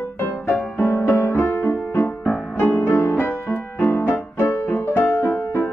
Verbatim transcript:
(no speech)